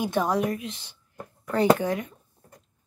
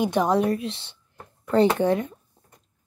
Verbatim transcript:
dollars. Pretty good.